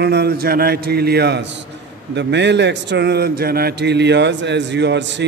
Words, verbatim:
External genitalias. The male external genitalias, as you are seeing,